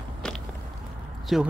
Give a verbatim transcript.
就会